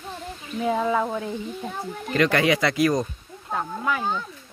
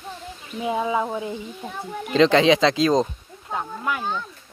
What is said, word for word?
Mira la orejita chiquita. Creo que ahí está aquí vos. Tamaño.